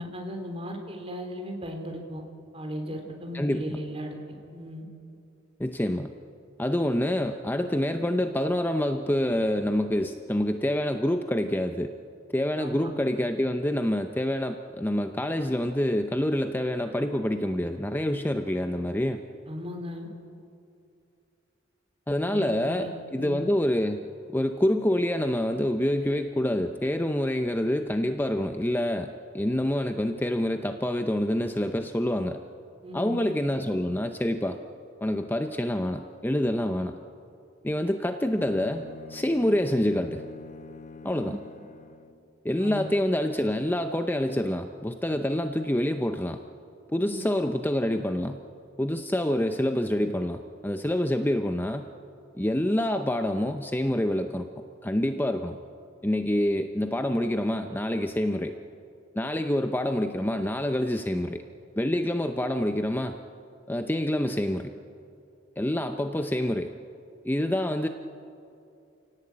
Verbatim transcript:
அதான் அந்த மார்க் எல்லா இதுலயுமே பயன்படுத்துவோம். காலேஜா இருக்கட்டும், கண்டிப்பா. வெளியில எல்லா இடத்துலயும். ம். நிச்சயமா. அது ஒண்ணு. அடுத்து மேற்கொண்டு பதினொன்றாம் வகுப்பு நமக்கு ஸ் நமக்கு தேவையான குரூப் கிடைக்காது. தேவையான ஆமா. குரூப் கிடைக்காட்டி வந்து நம்ம தேவையான நம்ம காலேஜ்ல வந்து கல்லூரியில தேவையான படிப்பு படிக்க முடியாது. நெறைய விஷயம் இருக்கு இல்லையா அந்த மாரி. ஆமாங்க. அதனால சரியா சொன்னீங்க. இது ம். வந்து ஒரு ஒரு குறுக்கு வழியா நம்ம வந்து உபயோகிக்கவே கூடாது. தேர்வு முறைங்கிறது கண்டிப்பா இருக்கணும். இல்ல என்னமோ எனக்கு வந்து தேர்வு முறை தப்பாவே தோணுதுன்னு சில பேர் சொல்லுவாங்க. ம். அவங்களுக்கு என்ன சொல்லணும்னா, "சரிப்பா, உனக்கு பரீட்சைலாம் வேணாம். எழுதலாம் வேணாம். நீ வந்து கத்துக்கிட்டத செய்முறையா செஞ்சு காட்டு." அவ்வளோதான். ஆமா. எல்லாத்தையும் வந்து அழிச்சிடலாம். எல்லா கோட்டையும் அழிச்சிடலாம். புஸ்தகத்தெல்லாம் தூக்கி வெளிய போட்டுறலாம். புதுசா ஒரு புத்தகம் ரெடி பண்ணலாம். புதுசா ஒரு சிலபஸ் ரெடி பண்ணலாம். அந்த சிலபஸ் எப்படி இருக்கும்னா, எல்லா பாடமும் செய்முறை விளக்கம் இருக்கும். கண்டிப்பா இருக்கணும். இன்னைக்கு இந்த பாடம் முடிக்கிறோமா, நாளைக்கு செய்முறை. நாளைக்கு ஒரு பாடம் முடிக்கிறோமா, நாளை கழிச்சு செய்முறை. வெள்ளிக்கிழமை ஒரு பாடம் முடிக்கிறோமா, அ திங்கட்கிழமை செய்முறை. எல்லாம் அப்பப்போ செய்முறை. இதுதான் வந்து